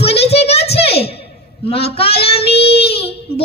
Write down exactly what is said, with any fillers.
বলেছে গাছে, মা কাল আমি